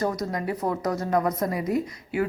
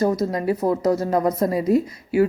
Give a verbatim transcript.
అవుతుందండి four thousand hours అనేది